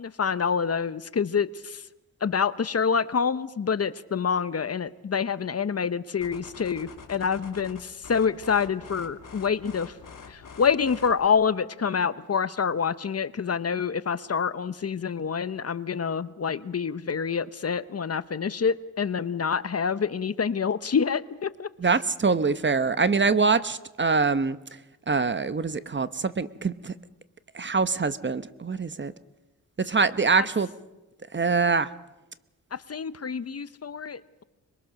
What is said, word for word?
to find all of those because it's about the Sherlock Holmes, but it's the manga, and it, they have an animated series too. And I've been so excited for waiting to, waiting for all of it to come out before I start watching it, because I know if I start on season one, I'm gonna like be very upset when I finish it and them not have anything else yet. That's totally fair. I mean, I watched um, uh, what is it called? Something House Husband. What is it? The time, the actual. Uh, I've seen previews for it.